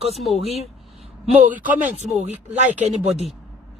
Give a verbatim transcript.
Because more, more comments, more like anybody.